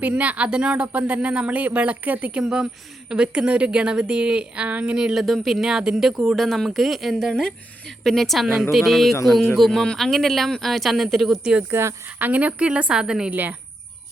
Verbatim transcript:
പിന്നെ അതിനോടൊപ്പം തന്നെ നമ്മൾ ഈ വിളക്ക് കത്തിക്കുമ്പം വെക്കുന്ന ഒരു ഗണപതി അങ്ങനെയുള്ളതും, പിന്നെ അതിൻ്റെ കൂടെ നമുക്ക് എന്താണ് പിന്നെ ചന്ദനത്തിരി, കുങ്കുമം അങ്ങനെയെല്ലാം ചന്ദനത്തിരി കുത്തി വെക്കുക, അങ്ങനെയൊക്കെയുള്ള സാധനം ഇല്ലേ.